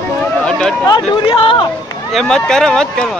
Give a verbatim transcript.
ये मत करो मत करो